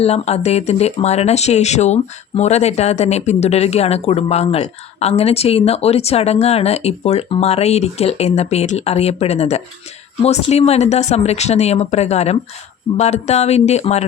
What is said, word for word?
എല്ലാം അദ്ദേഹത്തിൻ്റെ മരണശേഷവും മുറ തെറ്റാതെ തന്നെ പിന്തുടരുകയാണ് കുടുംബാംഗങ്ങൾ. അങ്ങനെ ചെയ്യുന്ന ഒരു ചടങ്ങാണ് ഇപ്പോൾ മറയിരിക്കൽ എന്ന പേരിൽ അറിയപ്പെടുന്നത്. മുസ്ലിം വനിതാ സംരക്ഷണ നിയമപ്രകാരം ഭർത്താവിൻ്റെ മരണ